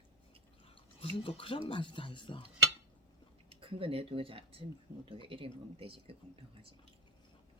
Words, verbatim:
무슨 또 그런 맛이 다 있어. 큰 거 내두개 자, 큰 것도 이래 먹으면 되지. 그 공평하지.